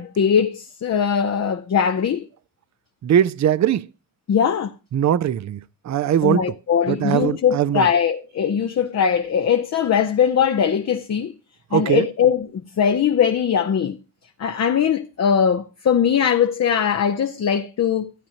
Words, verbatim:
Dates, uh, jaggery. Dates jaggery? Yeah. Not really. I, I Oh want my to, God, but I you haven't. I should have not. try. You should try it. It's a West Bengal delicacy, and Okay. it is very, very yummy. I, I mean, uh, for me, I would say I, I just like to.